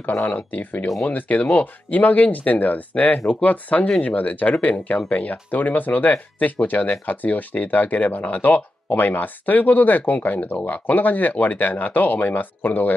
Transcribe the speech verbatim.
かななんていうふうに思うんですけれども、今現時点ではですね、ろくがつさんじゅうにちまで ジャルペイのキャンペーンやっておりますので、ぜひこちらね、活用していただければなと思います。ということで、今回の動画はこんな感じで終わりたいなと思います。この動画